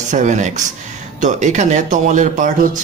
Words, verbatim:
Seven x. তো এখানে তমলের part হচ্ছে